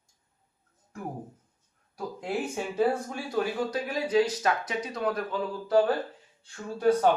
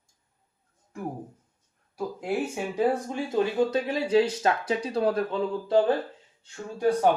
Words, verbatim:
Two. তো এই সেন্টেন্সগুলি তৈরি করতে গেলে যেই স্ট্রাকচারটি তোমাদের ফলো করতে হবে, শুরুতে